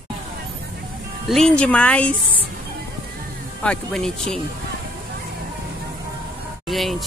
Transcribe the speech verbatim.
Lindo demais. Olha que bonitinho. Gente.